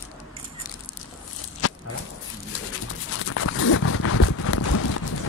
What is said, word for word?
Voilà.